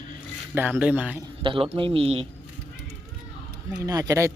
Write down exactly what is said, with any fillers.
ดามด้วยไม้แต่รถไม่มีไม่น่าจะได้